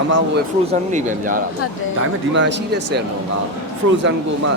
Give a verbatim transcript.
အမဟို frozen နေပဲများတာဒါပေမဲ့ဒီမှာရှိတဲ့ cell လုံးက frozen ကိုမှ